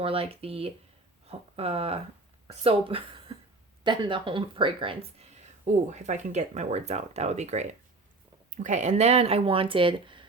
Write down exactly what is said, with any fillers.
more like the uh, soap than the home fragrance. Ooh, if I can get my words out, that would be great. Okay, and then I wanted